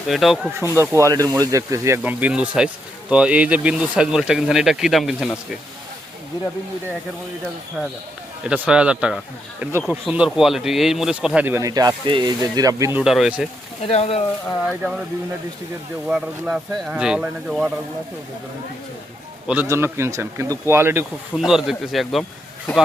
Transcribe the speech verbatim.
তো এটাও খুব সুন্দর কোয়ালিটির মরিচ দেখতেছি, একদম বিন্দু সাইজ। তো এই যে বিন্দু সাইজ মরিচটা কিনছেন, এটা কি দাম কিনছেন আজকে? এটা ছয় হাজার টাকা। এটা তো খুব সুন্দর কোয়ালিটি। এই মরিচ কোথায় দিবেন এটা আজকে? এই যে জিরা বিন্দুটা রয়েছে, এটা আমাদের এটা আমাদের বিভিন্ন ডিস্ট্রিক্টের যে ওয়াটারগুলো আছে, অনলাইনে যে ওয়াটারগুলো আছে ওদের জন্য কিনছেন, ওদের জন্য কিনছেন। কিন্তু কোয়ালিটি খুব সুন্দর দেখতেছি, একদম